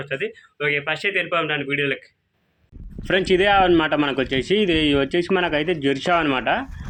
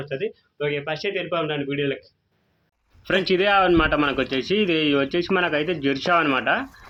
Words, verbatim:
వస్తుంది. Okay, first అయితే వెళ్ళిపోయాం వీడియోలకి. ఫ్రెండ్స్ ఇదే అనమాట మనకు వచ్చేసి, ఇది వచ్చేసి మనకైతే జెర్సీ అనమాట.